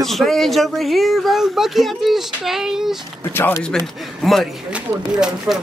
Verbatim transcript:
Stains over here, bro. Bucky out these stains. It's always been muddy.